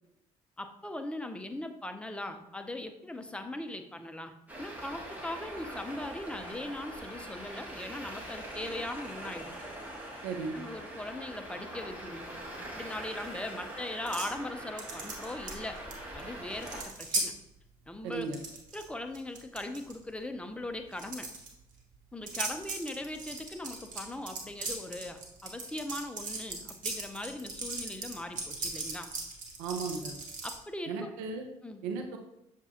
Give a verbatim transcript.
அப்ப வந்து நம்ம என்ன பண்ணலாம்? அத எப்படி நம்ம சமநிலை பண்ணலாம்? ஆனா பணத்துக்காக நீ சம்பாரி, நான் வேணான்னு சொல்லி சொல்லல. ஏன்னா நமக்கு அது தேவையான ஒண்ணாயிடும். சரிங்க. நம்ம ஒரு குழந்தைங்கள படிக்க வைக்கணும். அப்படினாலே நம்ம மத்த ஏதாவது ஆடம்பர செலவு பண்றோம், இல்ல. அது வேறுபட்ட பிரச்சனை. நம்ப சரிங்க. இருக்கிற குழந்தைங்களுக்கு கல்வி குடுக்குறது நம்மளுடைய கடமை. அந்த கடமையை நிறைவேற்றதுக்கு நமக்கு பணம் அப்படிங்கிறது ஒரு அவசியமான ஒண்ணு அப்படிங்கிற மாதிரி இந்த சூழ்நிலையில மாறிப்போச்சு இல்லைங்களா? ஆமாங்க. அப்படி இருக்கும் எனக்கு ம். என்ன தோ